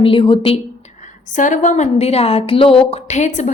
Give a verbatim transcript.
होती. सर्व मंदिरात लोक ठेच